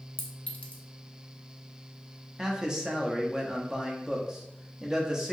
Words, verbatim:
Half his salary went on buying books, and of the